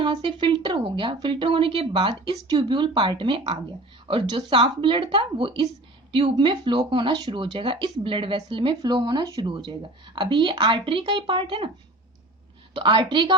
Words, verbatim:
यहाँ से फिल्टर हो गया, फिल्टर होने के बाद इस ट्यूब्यूल पार्ट में आ गया और जो साफ ब्लड था वो इस ट्यूब में फ्लो होना शुरू हो जाएगा, इस ब्लड वेसल में फ्लो होना शुरू हो जाएगा। अभी ये आर्टरी का ही पार्ट है ना, तो आर्टरी का